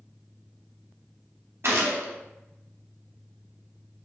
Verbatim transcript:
(no speech)